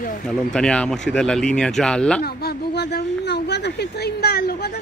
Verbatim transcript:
Allontaniamoci dalla linea gialla. No, babbo, guarda, no, guarda che sto in ballo, guarda.